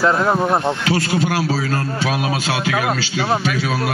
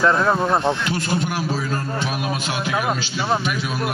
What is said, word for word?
Tozkapıran boyunun puanlama saati gelmiştir.